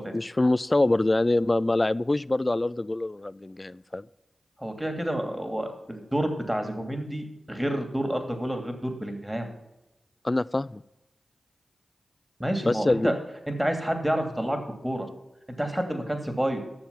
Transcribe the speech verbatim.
مش في المستوى برضه يعني، ما, ما لعبهوش برضه على ارض جولر ولا بلينجهام، فاهم. هو كده كده هو الدور بتاع زوبيميندي غير دور اردا جولر غير دور بلينجهام. انا فاهمه. ماشي، ما بس هو انت ال... انت عايز حد يعرف يطلعك بالكوره، انت عايز حد مكان سيبايو.